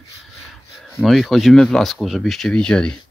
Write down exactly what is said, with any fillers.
No i chodzimy w lasku, żebyście widzieli.